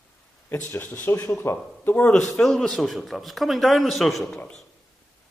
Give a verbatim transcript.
It's just a social club. The world is filled with social clubs, coming down with social clubs.